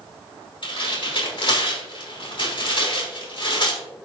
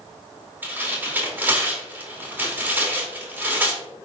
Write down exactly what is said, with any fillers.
(no speech)